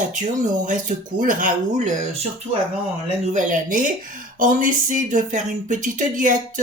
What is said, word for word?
Nous, on reste cool, Raoul, euh, surtout avant la nouvelle année. On essaie de faire une petite diète.